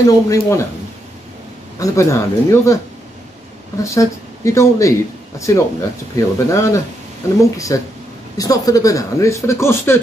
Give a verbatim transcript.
open in one hand and a banana in the other. And I said, you don't need a tin opener to peel a banana. And the monkey said, it's not for the banana, it's for the custard.